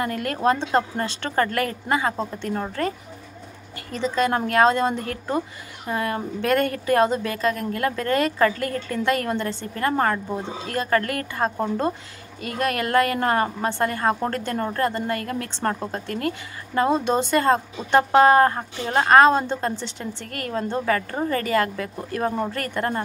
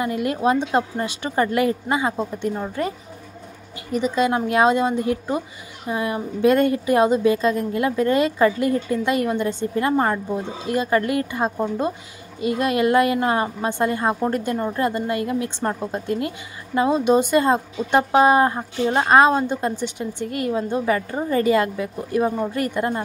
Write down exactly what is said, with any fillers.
ನಾನಿಲ್ಲಿ ಒಂದು ಕಪ್ನಷ್ಟು ಕಡಲೆ ಹಿಟ್ಟನ್ನ ಹಾಕೋಕತ್ತೀನಿ ನೋಡ್ರಿ. ಇದಕ್ಕೆ ನಮ್ಗೆ ಯಾವುದೇ ಒಂದು ಹಿಟ್ಟು ಬೇರೆ ಹಿಟ್ಟು ಯಾವುದು ಬೇಕಾಗಂಗಿಲ್ಲ, ಬೇರೆ ಕಡಲೆ ಹಿಟ್ಟಿಂದ ಈ ಒಂದು ರೆಸಿಪಿನ ಮಾಡ್ಬೋದು. ಈಗ ಕಡಲೆ ಹಿಟ್ಟು ಹಾಕ್ಕೊಂಡು ಈಗ ಎಲ್ಲ ಏನು ಮಸಾಲೆ ಹಾಕ್ಕೊಂಡಿದ್ದೆ ನೋಡ್ರಿ ಅದನ್ನು ಈಗ ಮಿಕ್ಸ್ ಮಾಡ್ಕೊಕತ್ತೀನಿ. ನಾವು ದೋಸೆ ಹಾಕಿ ಉತ್ತಪ್ಪ ಹಾಕ್ತೀವಲ್ಲ ಆ ಒಂದು ಕನ್ಸಿಸ್ಟೆನ್ಸಿಗೆ ಈ ಒಂದು ಬ್ಯಾಟ್ರು ರೆಡಿ ಆಗಬೇಕು. ಇವಾಗ ನೋಡ್ರಿ ಈ ಥರ ನಾನು